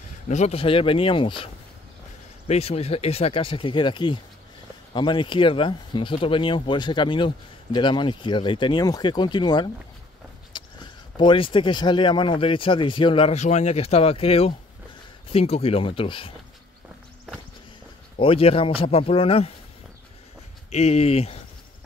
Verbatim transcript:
Nosotros ayer veníamos, ¿veis esa casa que queda aquí a mano izquierda? Nosotros veníamos por ese camino de la mano izquierda y teníamos que continuar por este que sale a mano derecha, dirección La Rasoaña, que estaba, creo, cinco kilómetros. Hoy llegamos a Pamplona y